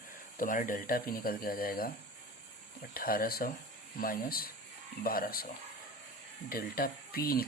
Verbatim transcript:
तो हमारा delta P निकल के आ जाएगा अट्ठारह सौ माइनस बारह सौ। Delta P